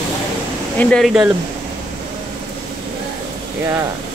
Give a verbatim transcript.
Ini dari dalam. Ya.